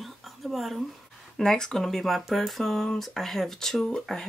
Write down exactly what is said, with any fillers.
on the bottom. Next gonna be my perfumes. I have two. I